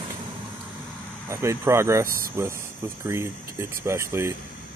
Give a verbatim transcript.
I've made progress with, with Greek especially.